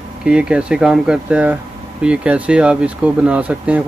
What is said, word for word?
कि ये कैसे काम करता है, तो ये कैसे आप इसको बना सकते हैं।